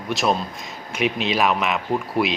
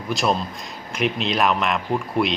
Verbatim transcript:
ผู้ชมคลิปนี้เรามาพูดคุย